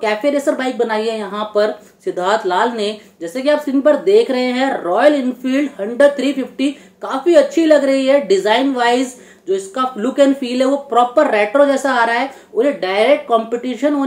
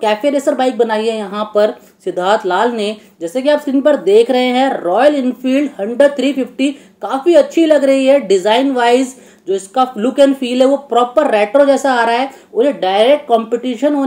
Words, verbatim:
Cafe racer bike बनाई है यहाँ पर सिद्धार्थ लाल ने। जैसे कि आप स्क्रीन पर देख रहे हैं royal Enfield Hunter three fifty काफी अच्छी लग रही है। डिजाइन वाइज जो इसका लुक एंड फील है वो प्रॉपर रेट्रो जैसा आ रहा है और ये डायरेक्ट कंपटीशन